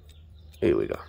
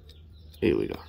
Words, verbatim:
Here we go.